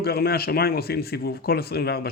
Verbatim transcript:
גרמי השמיים עושים סיבוב כל עשרים וארבע